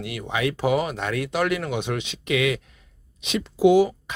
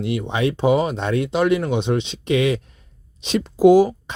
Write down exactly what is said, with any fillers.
이 와이퍼 날이 떨리는 것을 쉽게 쉽고